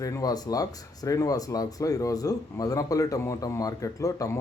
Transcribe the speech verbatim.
శ్రీనివాస్ లాక్స్ శ్రీనివాస్ లాక్స్లో ఈరోజు మదనపల్లి టమోటా మార్కెట్లో టమో